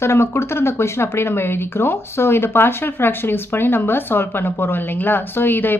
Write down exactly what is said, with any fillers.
So நம்ம கொடுத்துருந்த question அப்படியே நம்ம எழுதிக்கிறோம். ஸோ இதை பார்ஷியல் ஃப்ராக்ஷன் யூஸ் பண்ணி நம்ம சால்வ் பண்ண போகிறோம் இல்லைங்களா. ஸோ இதை